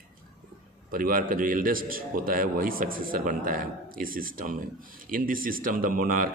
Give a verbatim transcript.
परिवार का जो एल्डेस्ट होता है वही सक्सेसर बनता है इस सिस्टम में। In this system the monarch